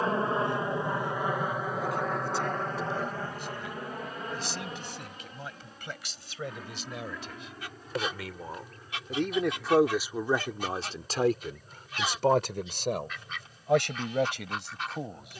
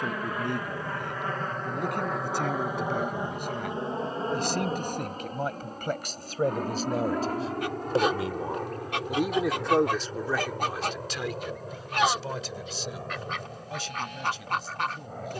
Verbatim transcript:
legal way, looking at the tiny tobacco in his hand. He seemed to think it might perplex the thread of his narrative. But meanwhile, that even if Provis were recognised and taken, in spite of himself, I should be wretched as the cause.